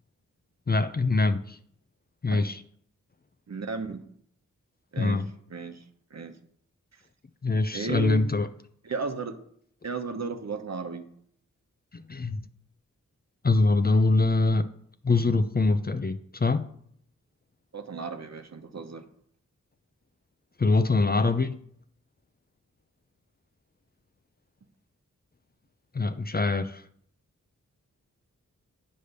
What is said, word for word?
لا، النمل. ماشي. نمل. ماشي آه. ماشي ماشي. ماشي، ايه اسألني ال... انت بقى. ايه اصغر ايه اصغر دولة في الوطن العربي؟ أصغر دولة، جزر القمر تقريبا، صح؟ الوطن العربي يا باشا، انت بتهزر. في الوطن العربي. لا، مش عارف.